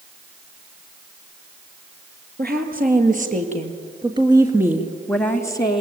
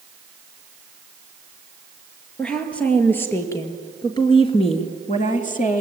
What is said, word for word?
Perhaps I am mistaken, but believe me when I say